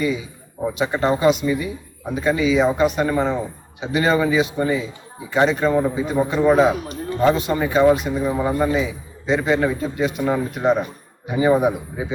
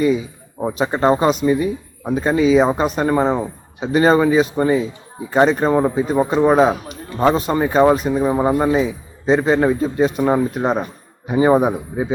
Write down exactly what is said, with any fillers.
చక్కటి అవకాశం ఇది. అందుకని ఈ అవకాశాన్ని మనం సద్వినియోగం చేసుకొని ఈ కార్యక్రమంలో ప్రతి ఒక్కరు కూడా భాగస్వామ్యం కావాల్సిందిగా మిమ్మల్ని అందరినీ పేరు పేరున విజ్ఞప్తి చేస్తున్నాను మిత్రులారా. ధన్యవాదాలు. రేపు